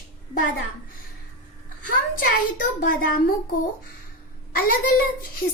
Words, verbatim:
बादाम, हम चाहे तो बादामों को अलग अलग